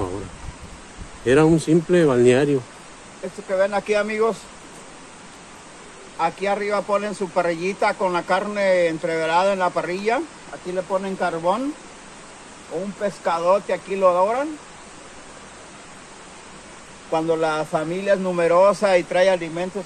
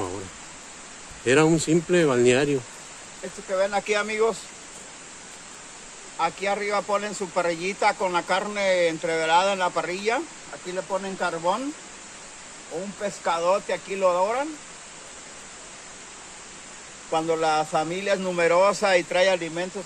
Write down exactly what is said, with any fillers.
Ahora, era un simple balneario. Esto que ven aquí, amigos, aquí arriba ponen su parrillita con la carne entreverada en la parrilla. Aquí le ponen carbón o un pescadote, aquí lo doran. Cuando la familia es numerosa y trae alimentos